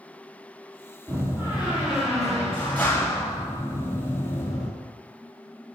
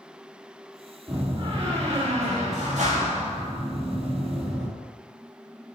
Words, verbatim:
(no speech)